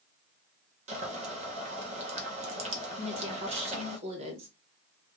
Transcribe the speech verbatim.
Weet je how shameful it is?